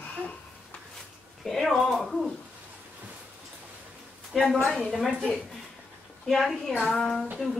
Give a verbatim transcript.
Pero aku yang doa ini macam tiada kia tu